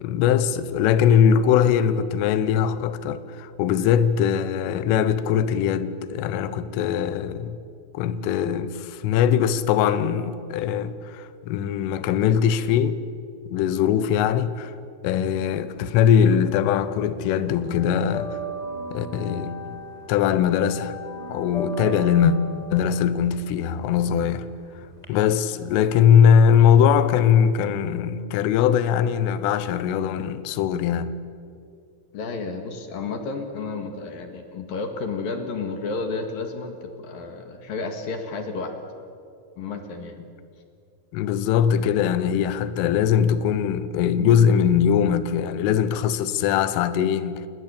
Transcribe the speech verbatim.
بس لكن الكرة هي اللي كنت مايل ليها أكتر، وبالذات آه، لعبة كرة اليد. يعني أنا كنت آه، كنت في نادي، بس طبعا آه، ما كملتش فيه لظروف يعني. آه، كنت في نادي اللي تبع كرة يد وكده، آه، تبع المدرسة أو تابع للمدرسة اللي كنت فيها وأنا صغير. بس لكن الموضوع كان كان كرياضة، يعني أنا بعشق الرياضة من صغري يعني. لا يا بص، عامة أنا مت... يعني متيقن بجد إن الرياضة ديت لازم تبقى حاجة أساسية في حياة الواحد عامة يعني. بالظبط كده، يعني هي حتى لازم تكون جزء من يومك، يعني لازم تخصص ساعة ساعتين